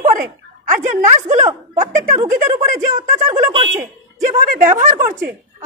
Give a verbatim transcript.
করে আর যে নার্সগুলো প্রত্যেকটা রোগীদের উপরে যে অত্যাচারগুলো করছে, যেভাবে ব্যবহার করছে,